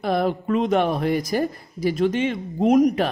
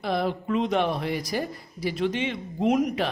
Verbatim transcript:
clue দেওয়া হয়েছে যে যদি গুণটা